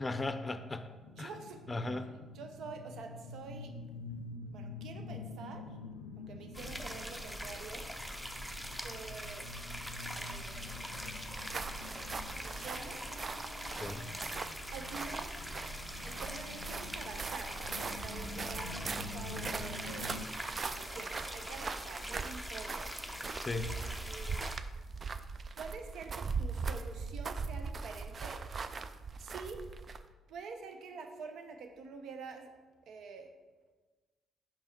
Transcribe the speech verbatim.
Yo Ajá. soy, yo soy, o sea, soy, bueno, quiero pensar, aunque me hicieron creer lo contrario, que Sí. al final el tratamiento es avanzar, o sea, llegar a un estado de que hay que avanzar, no un solo. Sí. Puede ser que tu solución sea diferente. Sí, puede ser que la forma en la que tú lo hubieras eh,